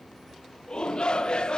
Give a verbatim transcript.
Un, dos, tres,